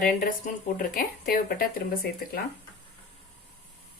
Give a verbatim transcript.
ரெண்டரை ஸ்பூன் போட்டிருக்கேன். தேவைப்பட்டா திரும்ப சேர்த்துக்கலாம்.